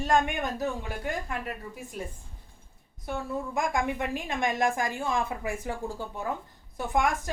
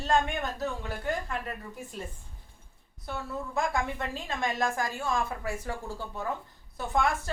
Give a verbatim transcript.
எல்லாமே வந்து உங்களுக்கு ஹண்ட்ரட் ருபீஸ் லெஸ். ஸோ நூறுரூபா கம்மி பண்ணி நம்ம எல்லா சாரியும் ஆஃபர் ப்ரைஸில் கொடுக்க போகிறோம். ஸோ ஃபாஸ்ட்டாக